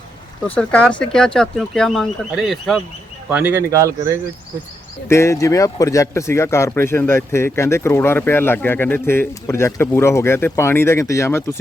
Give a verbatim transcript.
तो सरकार से क्या चाहते हो, क्या मांग कर? अरे इसका पानी का निकाल करे कुछ। ਤੇ ਜਿਵੇਂ ਆ ਪ੍ਰੋਜੈਕਟ ਸੀਗਾ ਕਾਰਪੋਰੇਸ਼ਨ ਦਾ, ਇੱਥੇ ਕਹਿੰਦੇ ਕਰੋੜਾਂ ਰੁਪਇਆ ਲੱਗ ਗਿਆ, ਕਹਿੰਦੇ ਇੱਥੇ ਪ੍ਰੋਜੈਕਟ ਪੂਰਾ ਹੋ ਗਿਆ ਤੇ ਪਾਣੀ ਦਾ ਇੰਤਜ਼ਾਮ ਹੈ। ਤੁਸੀਂ